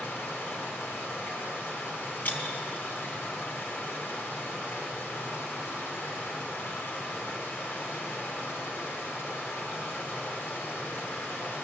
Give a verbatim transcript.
(no speech)